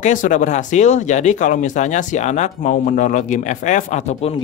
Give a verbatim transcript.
Oke, sudah berhasil. Jadi kalau misalnya si anak mau mendownload game F F ataupun